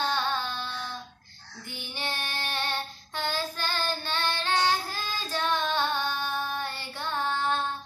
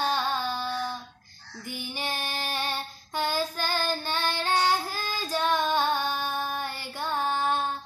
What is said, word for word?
दिन हसन रह जाएगा।